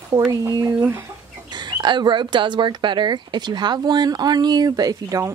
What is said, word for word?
for you. A rope does work better if you have one on you, but if you don't,